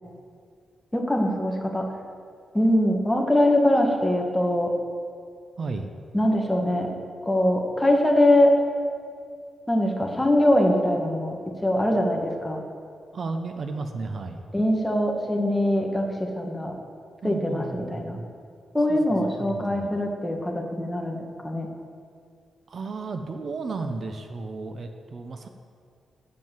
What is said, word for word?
余暇の過ごし方。うん、ワークライフバランスで言うと、はい。なんでしょうね。こう、会社で、なんですか、産業医みたいなのも一応あるじゃないですか。あ、ね、ありますね。はい。臨床心理学士さんがついてまうんうんうんうん。すみたいな。そういうのをそうそうそう、ありますね。紹介するっていう形になるんですかね。ああ、どうなんでしょう。えっと、まあ、さ